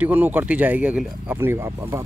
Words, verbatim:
को नो करती जाएगी अगले अपनी